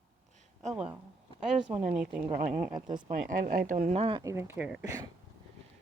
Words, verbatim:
Oh well. I just want anything growing at this point. I, I do not even care.